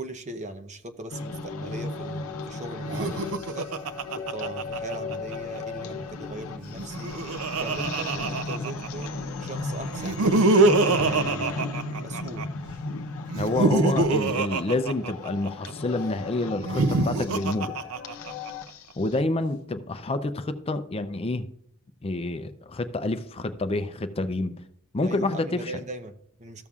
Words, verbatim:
كل شيء، يعني مش خطة بس مستقبلية في ال- في شغل معين، خطة في الحياة العملية، ايه اللي انا ممكن اغيره من نفسي، تعلمنا ان انت ازاي تكون شخص احسن ومسؤول. هو هو ال ال لازم تبقى المحصلة النهائية للخطة بتاعتك بالموجب، ودايما تبقى حاطط خطة، يعني ايه, إيه خطة ألف، خطة ب، خطة ج. ممكن ايوه واحدة البني ادم تفشل. دايما، يعني مش